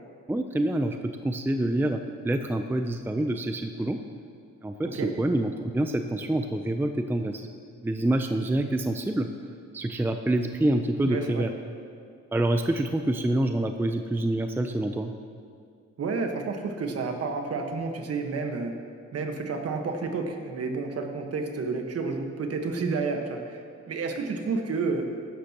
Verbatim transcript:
Ouais, très bien. Alors, je peux te conseiller de lire Lettre à un poète disparu de Cécile Coulon. Et en fait, ce OK. poème, il montre bien cette tension entre révolte et tendresse. Les images sont directes et sensibles, ce qui rappelle l'esprit un petit peu de Ouais, c'est vrai. Prévert. Alors, est-ce que tu trouves que ce mélange rend la poésie plus universelle selon toi? Ouais, franchement, je trouve que ça parle un peu à tout le monde, tu sais, même, heu, même, en fait, tu vois, peu importe l'époque. Mais bon, tu vois, le contexte de lecture joue peut-être aussi derrière, tu vois? Mais est-ce que tu trouves que, heu